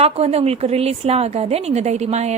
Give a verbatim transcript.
stock வந்து உங்களுக்கு ரிலீஸ்லாம் ஆகாது, நீங்கள் தைரியமாக